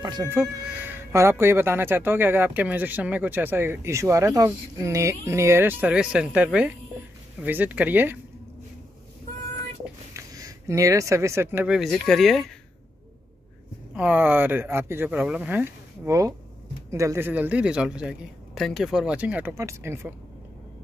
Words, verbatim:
Person info. और आपको ये बताना चाहता हूँ कि अगर आपके म्यूज़िक सिस्टम में कुछ ऐसा इशू आ रहा है तो आप नियरेस्ट सर्विस सेंटर पे विज़िट करिए नियरेस्ट सर्विस सेंटर पे विज़िट करिए और आपकी जो प्रॉब्लम है वो जल्दी से जल्दी रिजॉल्व हो जाएगी। Thank you for watching auto parts info.